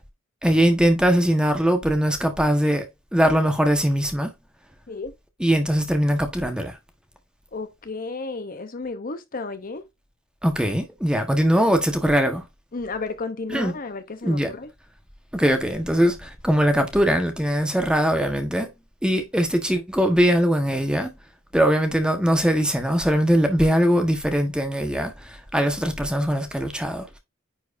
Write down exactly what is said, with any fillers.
Ella intenta asesinarlo, pero no es capaz de dar lo mejor de sí misma. Sí. Y entonces terminan capturándola. Ok, eso me gusta, oye. Ok, ya, ¿continúo o se te ocurre algo? Mm, A ver, continúa, a ver qué se me Ya. ocurre. Ok, ok. Entonces, como la capturan, la tienen encerrada, obviamente. Y este chico ve algo en ella, pero obviamente no, no se dice, ¿no? Solamente la- ve algo diferente en ella a las otras personas con las que ha luchado.